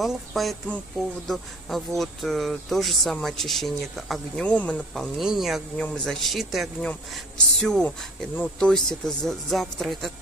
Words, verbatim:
по этому поводу. Вот, то же самое очищение это огнем, и наполнение огнем, и защитой огнем. Все. Ну, то есть это завтра, это